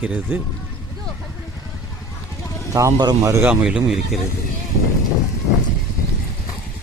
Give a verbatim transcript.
இருக்கிறது. தாம்பரம் அருகாமையிலும் இருக்கிறது.